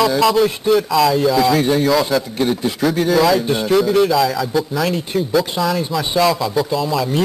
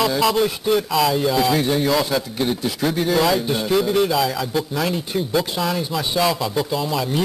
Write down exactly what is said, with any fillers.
I published it. I, uh, Which means then you also have to get it distributed? Right, and, distributed. Uh, I, I booked ninety-two book signings myself. I booked all my music.